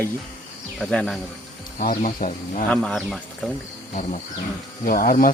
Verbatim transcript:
ஆகி அதான் நாங்கள் ஆறு மாதம் ஆகுதுங்களா? ஆமாம், ஆறு மாதத்துக்கு ஆறு மாதத்துக்கு ஆறு மாதம்